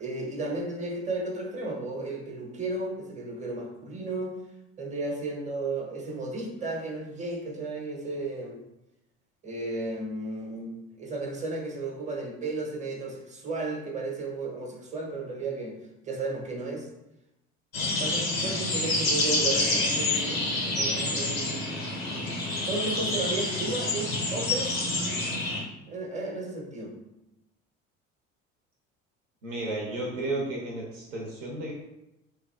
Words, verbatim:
Eh, y también tendría que estar el otro extremo, po, el peluquero, ese peluquero masculino, vendría siendo ese modista que no es gay, ¿cachai? Ese, eh, esa persona que se ocupa del pelo, ese metrosexual que parece homosexual, pero en realidad que ya sabemos que no es. ¿Cuántos cuántos crees que podría jugar en en- en- ¿Dónde considerarías que iba un hombre en, en ese sentido? Mira, yo creo que en extensión de